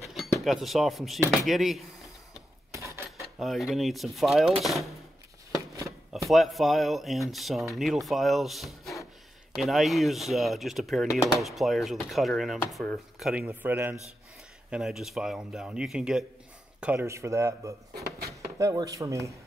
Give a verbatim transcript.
Got this off from C B Giddy. Uh, you're going to need some files, a flat file, and some needle files. And I use uh, just a pair of needle nose pliers with a cutter in them for cutting the fret ends, and I just file them down. You can get cutters for that, but that works for me.